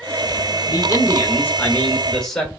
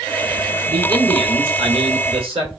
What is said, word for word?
The Indians, I mean, the sec